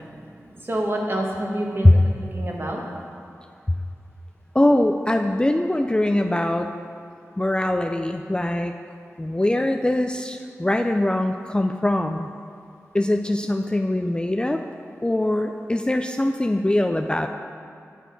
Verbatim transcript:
So, what else have you been thinking about? Oh, I've been wondering about morality, like where does right and wrong come from? Is it just something we made up, or is there something real about it?